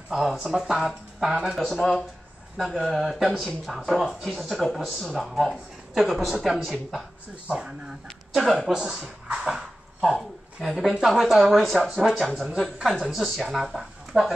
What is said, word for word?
啊，什么打打那个什么那个点心打什么？其实这个不是的哦，这个不是点心打，是霞拿打，这个也不是霞拿打，哦，哎，这边大会大会会小会讲成是看成是霞拿打。